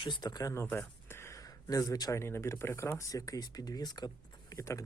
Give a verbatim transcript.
Щось таке нове. Незвичайний набір прикрас, якийсь підвіска і так далі.